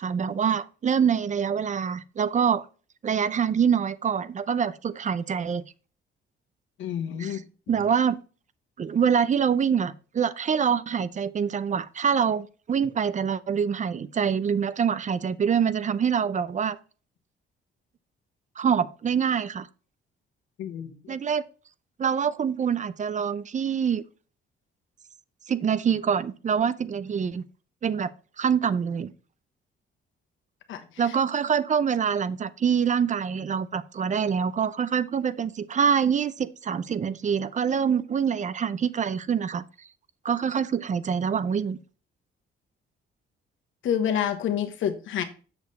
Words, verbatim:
อ่า แบบว่าเริ่มในระยะเวลา แล้วก็ระยะทางที่น้อยก่อน แล้วก็แบบฝึกหายใจ อืม แบบว่า เวลาที่เราวิ่งอะ ร ให้เราหายใจเป็นจังหวะ ถ้าเราวิ่งไปแต่เราลืมหายใจ ลืมนับจังหวะหายใจไปด้วย มันจะทำให้เราแบบว่า หอบได้ง่ายค่ะ อืม แรก ๆ เราว่าคุณปูนอาจจะลองที่ สิบ นาทีก่อน เราว่า สิบ นาทีเป็นแบบขั้นต่ำเลย ค่ะ แล้วก็ค่อย ๆ เพิ่มเวลาหลังจากที่ร่างกายเราปรับตัวได้แล้ว ก็ค่อย ๆ เพิ่มไปเป็น สิบห้า ยี่สิบ สามสิบ นาที แล้วก็เริ่มวิ่งระยะทางที่ไกลขึ้นน่ะค่ะ ก็ค่อย ๆ ฝึกหายใจระหว่างวิ่ง คือเวลาคุณนิกฝึกหาย